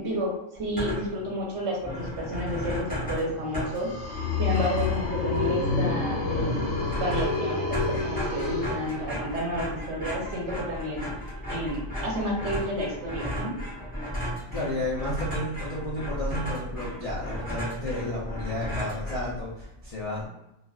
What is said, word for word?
Digo, sí disfruto mucho las participaciones de ciertos actores famosos, sin embargo, como que también esta eh, variación en las personas que usan para contar nuevas historias, siento que también eh, hace más creíble la historia, ¿no? Claro, y además también otro punto importante, por ejemplo, ya lamentablemente la humanidad acaba avanzando, se va